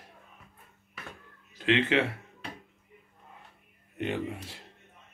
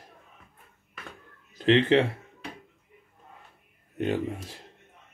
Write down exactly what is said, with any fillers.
ठीक है, ये